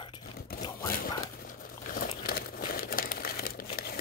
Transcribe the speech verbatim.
Don't worry about it.